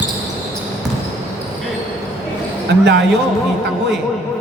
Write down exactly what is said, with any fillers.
Ang layo, kita ko eh.